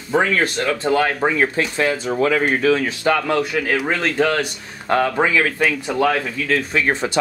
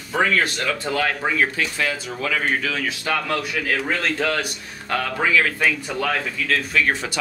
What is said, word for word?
bring your setup to life, bring your pick feds or whatever you're doing, your stop motion. It really does uh, bring everything to life if you do figure photography.